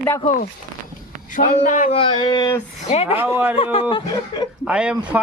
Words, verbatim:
দেখো সন্ধ্যা। Hello guys, how are you? I am fine.